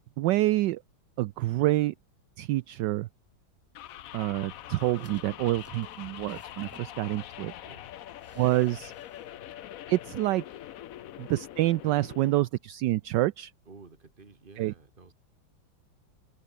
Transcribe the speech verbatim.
way a great teacher uh, told me that oil painting works when I first got into it was it's like the stained glass windows that you see in church. Ooh, the cathed Okay. yeah, those